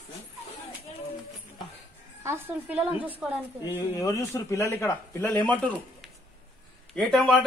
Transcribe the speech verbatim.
Hostel పిల్లలను చూసుకోవడానికి ఎవరు చూస్తారు? పిల్లలు ఇక్కడ పిల్లలు ఏమంటారు? ఏ టైం